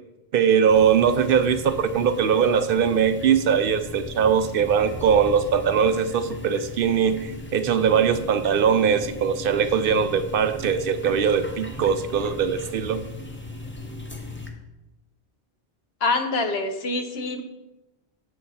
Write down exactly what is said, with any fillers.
pero no sé si has visto, por ejemplo, que luego en la C D M X hay este, chavos que van con los pantalones estos super skinny, hechos de varios pantalones y con los chalecos llenos de parches y el cabello de picos y cosas del estilo. Ándale, sí, sí.